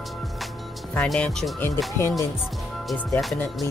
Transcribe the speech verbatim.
Financial independence is definitely